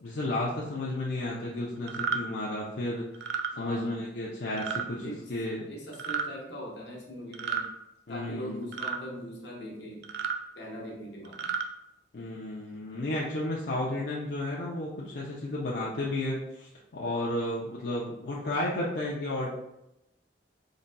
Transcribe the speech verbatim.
जैसे लास्ट तक समझ में नहीं आता कि उसने ऐसे क्यों मारा, फिर समझ में हाँ, आया कि अच्छा ऐसे कुछ एक उसके। एक सस्पेंस टाइप का होता है ना इस मूवी में, ताकि लोग हम्म। दूसरा मतलब दूसरा देखे पहला देखने के बाद। हम्म, नहीं एक्चुअल में साउथ इंडियन जो है ना वो कुछ ऐसी चीजें बनाते भी है, और अ, मतलब वो ट्राई करते हैं कि और